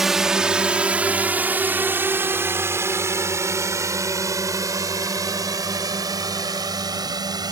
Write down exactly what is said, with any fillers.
(no speech)